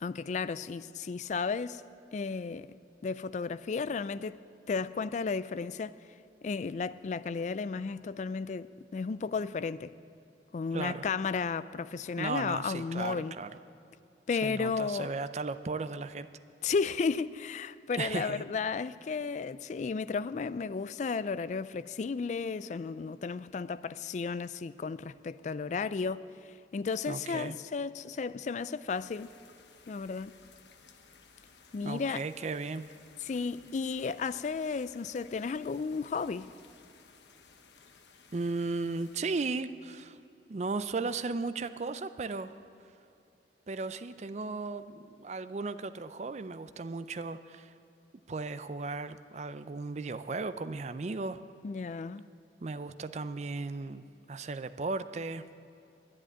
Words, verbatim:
Aunque claro, si, si sabes eh, de fotografía, realmente te das cuenta de la diferencia. Eh, la, la calidad de la imagen es totalmente, es un poco diferente con una Claro. cámara profesional No, a, no, a sí, un claro, móvil. claro. Se nota, se ve Pero hasta los poros de la gente. sí, pero la verdad es que sí, mi trabajo me, me gusta, el horario es flexible, o sea, no, no tenemos tanta presión así con respecto al horario. Entonces Ok, se, se- se- se me hace fácil, la verdad. ok, Mira, qué bien. sí, y haces, no sé, ¿tienes algún hobby? Mm, sí, no suelo hacer muchas cosas, pero, pero sí, tengo alguno que otro hobby. Me gusta mucho, pues, jugar algún videojuego con mis amigos. Ya. Me gusta también hacer deporte.